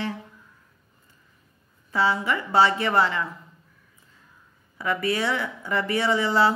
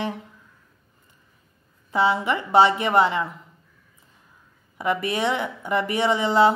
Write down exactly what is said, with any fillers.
താങ്കൾ ഭാഗ്യവാനാണ്. റബീഅ റബീഅ റളിയല്ലാഹു